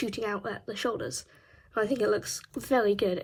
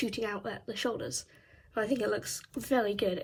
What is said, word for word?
shooting out at the shoulders. I think it looks very good.